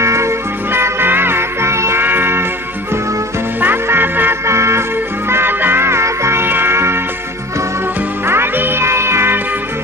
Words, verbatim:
Mama sayang, papa papa, papa sayang, adik ayang,